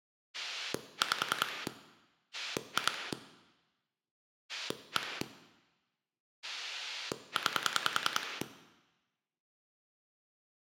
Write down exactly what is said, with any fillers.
(no speech)